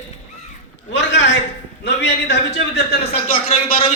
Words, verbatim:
वर्ग आहेत, नववी आणि दहावीच्या विद्यार्थ्यांना सांगतो, अकरावी बारावी